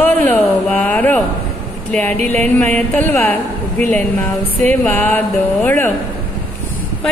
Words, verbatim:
તલવાર એટલે આડી લાઈનમાં અહીંયા તલવાર, ઊભી લાઈનમાં આવશે વાદળ.